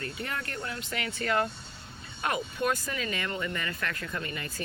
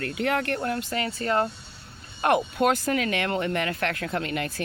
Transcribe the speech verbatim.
Do y'all get what I'm saying to y'all? Oh, porcelain enamel and manufacturing company, nineteen